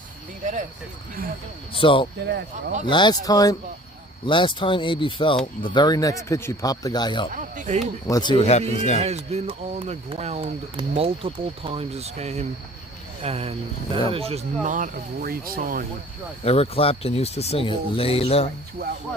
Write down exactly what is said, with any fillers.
So last time, last time A B fell, the very next pitch he popped the guy up. Let's see what happens now. Has been on the ground multiple times this game, and that yep. is just not a great sign. Eric Clapton used to sing it, Layla.